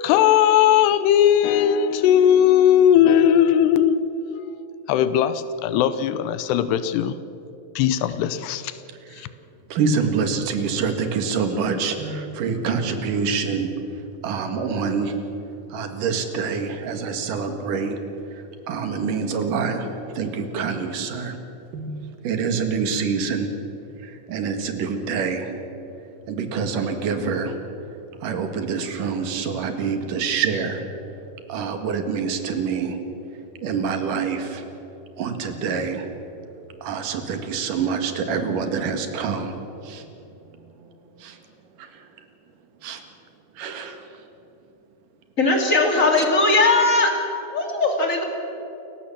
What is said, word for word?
Come into. Have a blast. I love you and I celebrate you. Peace and blessings. Peace and blessings to you, sir. Thank you so much for your contribution um, on uh, this day as I celebrate. Um, it means a lot. Thank you kindly, sir. It is a new season and it's a new day. And because I'm a giver, I open this room so I be able to share uh, what it means to me in my life on today. Uh, so thank you so much to everyone that has come. Can I shout hallelujah?